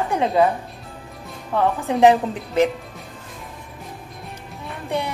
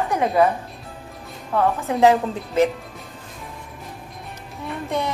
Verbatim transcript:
Talaga? Oo, kasi ang dami kong bitbit. And then,